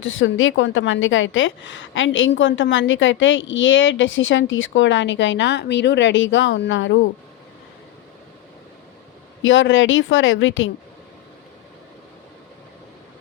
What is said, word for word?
వస్తుంది కొంతమందికి అయితే. అండ్ ఇంకొంతమందికి అయితే ఏ డెసిషన్ తీసుకోవడానికైనా మీరు రెడీగా ఉన్నారు. You are ready for everything.